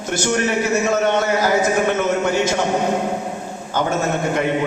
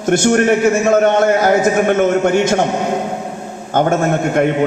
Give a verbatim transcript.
തൃശ്ശൂരിലേക്ക് നിങ്ങൾ ഒരാളെ അയച്ചിട്ടുണ്ടല്ലോ, ഒരു പരീക്ഷണം. അവിടെ നിങ്ങൾക്ക് കഴിവ്